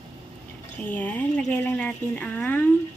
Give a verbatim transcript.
Ayan, lagay lang natin ang